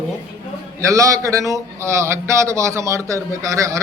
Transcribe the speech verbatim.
ಎಲ್ಲ ಕಡೆನೂ ಅಜ್ಞಾತವಾಸ ಮಾಡ್ತಾ ಇರಬೇಕಾದ್ರೆ